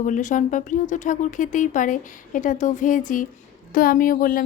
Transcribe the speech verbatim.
বললো শনপাপড়িও তো ঠাকুর খেতেই পারে, এটা তো ভেজই। তো আমিও বললাম